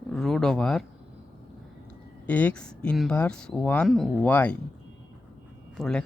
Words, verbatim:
root over x inverse one y।